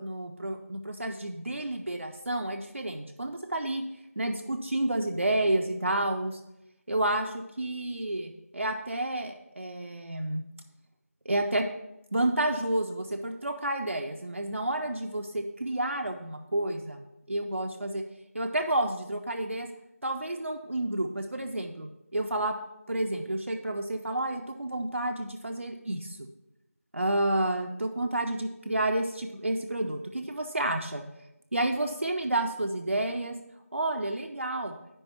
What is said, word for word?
no, no processo de deliberação é diferente. Quando você está ali, né, discutindo as ideias e tal, eu acho que é até, é, é até vantajoso você por trocar ideias, mas na hora de você criar alguma coisa, eu gosto de fazer, eu até gosto de trocar ideias, talvez não em grupo, mas por exemplo, eu falar, por exemplo, eu chego para você e falo, ah, eu tô com vontade de fazer isso, uh, tô com vontade de criar esse tipo, esse produto, o que que você acha? E aí você me dá as suas ideias, olha, legal,